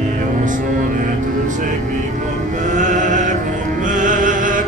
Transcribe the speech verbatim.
Io sole tu segui con me, con me.